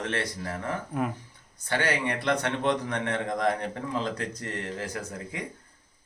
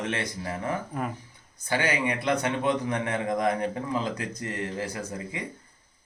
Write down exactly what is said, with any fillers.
వదిలేసినాను. సరే ఇంక ఎట్లా చనిపోతుంది అన్నారు కదా అని చెప్పి మళ్ళీ తెచ్చి వేసేసరికి